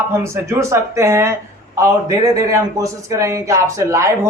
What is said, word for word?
आप हमसे जुड़ सकते हैं और धीरे धीरे हम कोशिश करेंगे कि आपसे लाइव हो